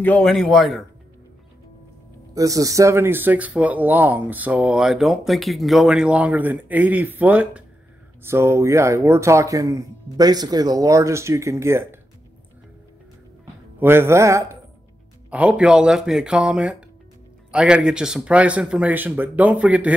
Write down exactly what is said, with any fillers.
go any wider. This is seventy-six foot long, so I don't think you can go any longer than eighty foot. So yeah, we're talking basically the largest you can get. With that, I hope you all left me a comment. I got to get you some price information, but don't forget to hit